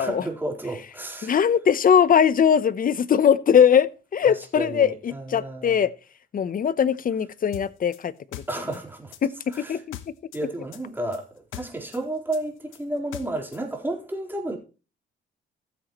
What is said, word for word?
なるほど。なんて商売上手、ビーズと思って。それ確かに。で行っちゃっあて、もう見事に筋肉痛になって帰ってくるっていう。ーいや、でもなんか、確かに商売的なものもあるし、なんか本当に多分、